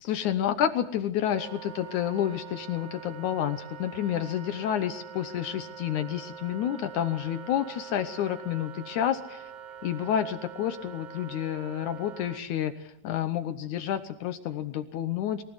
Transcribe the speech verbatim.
Слушай, ну а как вот ты выбираешь вот этот, э, ловишь, точнее, вот этот баланс? Вот, например, задержались после шести на десять минут, а там уже и полчаса, и сорок минут, и час. И бывает же такое, что вот люди, э, работающие, э, могут задержаться просто вот до полночи.